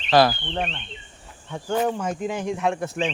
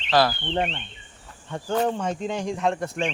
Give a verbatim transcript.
हा तुला नाही ह्याचं माहिती नाही हे झाड कसलं आहे